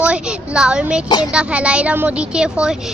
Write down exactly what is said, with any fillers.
Laue Mädchen, da verleider Modite voll.